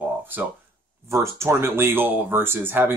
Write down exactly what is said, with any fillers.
off. So versus tournament legal versus having